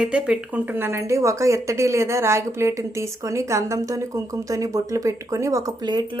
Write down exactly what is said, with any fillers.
అయితే పెట్టుకుంటున్నానండి. ఒక ఇత్తడి లేదా రాగి ప్లేట్ని తీసుకొని గంధంతోని కుంకుమతోని బొట్లు పెట్టుకొని ఒక ప్లేట్లో